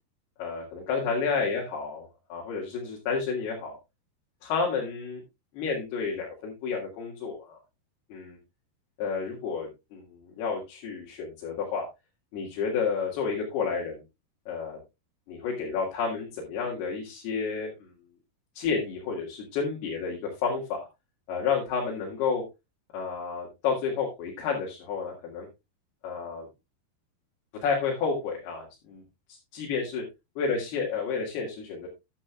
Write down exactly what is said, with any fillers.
呃，可能刚谈恋爱也好，啊，或者甚至是单身也好，他们面对两份不一样的工作啊，嗯，呃，如果嗯要去选择的话，你觉得作为一个过来人，呃，你会给到他们怎么样的一些嗯建议，或者是甄别的一个方法，呃，让他们能够呃到最后回看的时候呢，可能呃不太会后悔啊，嗯，即便是为了现呃为了现实选择